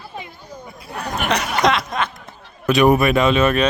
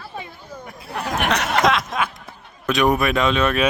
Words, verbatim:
જો ભાઈ નાવ લેવા ગયા